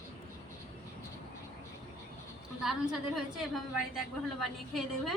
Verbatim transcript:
দারুণ স্বাদের হয়েছে। এভাবে বাড়িতে একবার হলো বানিয়ে খেয়ে দেখবে।